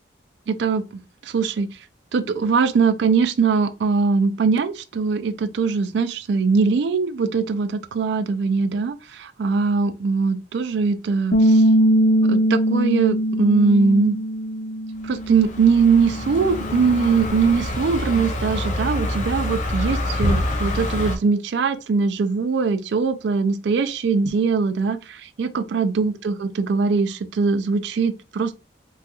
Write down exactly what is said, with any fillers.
Это, слушай, тут важно, конечно, а, понять, что это тоже, знаешь, э, не лень, вот это вот откладывание, да, а, м, тоже это, э, такое, м, просто н не не со не не несобранность даже, да. У тебя вот есть, э, вот это вот замечательное, живое, теплое, настоящее дело, да, экопродукты, как ты говоришь. Это звучит просто